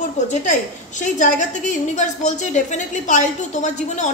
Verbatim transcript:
যেটাই সেই জায়গা থেকে ইউনিভার্স বলছে ডেফিনেটলি পায়েল টু তোমার জীবনে